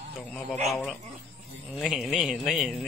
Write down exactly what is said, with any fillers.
ตกมาเบาๆแล้วนี่นี่นี่